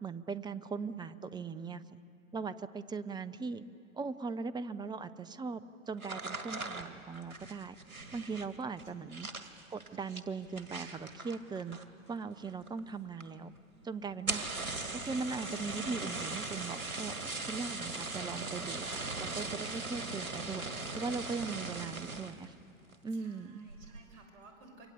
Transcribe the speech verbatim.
เหมือนเป็นการค้นหาตัวเอง อย่างเงี้ยค่ะ เราอาจจะไปเจองานที่ โอ้ พอเราได้ไปทำแล้วเราอาจจะชอบจนกลายเป็นเส้นทางของเราก็ได้ บางทีเราก็อาจจะเหมือนกดดันตัวเองเกินไปอะค่ะ แบบเครียดเกินว่า โอเค เราต้องทำงานแล้ว จนกลายเป็นว่า โอเค มันอาจจะมีวิธีอื่น ๆ ที่เป็นแบบแค่คิดว่า เหมือนอาจจะลองไปดู เราก็จะได้ไม่เครียดเกินไปด้วย เพราะว่าเราก็ยังมีเวลาอยู่ด้วยอะ อืใช่ ม ใช่ค่ะ เพราะว่าคุณก็